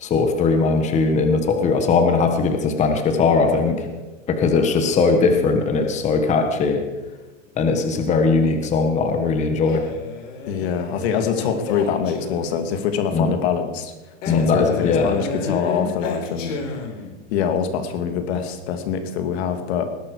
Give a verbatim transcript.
sort of three-man tune in the top three. So I'm going to have to give it to Spanish Guitar, I think, because it's just so different and it's so catchy. And it's, it's a very unique song that I really enjoy. Yeah, I think as a top three, that makes more sense. If we're trying to find a balance, so mm, that is, I think yeah. Spanish Guitar, Afterlife, and yeah, Ozbat's probably the best best mix that we have. But